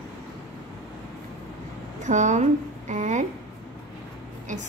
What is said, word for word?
thumb and S.